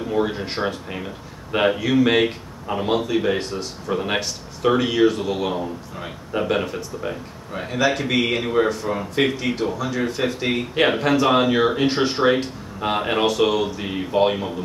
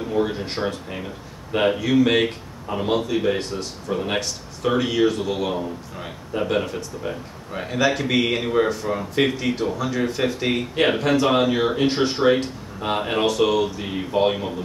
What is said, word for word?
mortgage insurance payment that you make on a monthly basis for the next thirty years of the loan. Right. That benefits the bank. Right, and that can be anywhere from fifty to one hundred fifty. Yeah, it depends on your interest rate. Uh, and also the volume of the